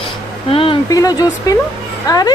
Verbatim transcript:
P low juice P low. अरे